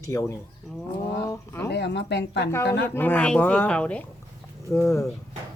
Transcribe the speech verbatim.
เที่ยวนี่โอ้เอาได้เอามาแปลงปั่นกันเนาะมาบ่สิเขาเด้เออ